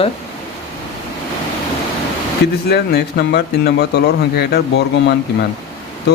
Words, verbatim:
কি দিছিলে next number তিনি নম্বৰ তলৰ সংখ্যাকেইটাৰ বৰ্গমান কিমান।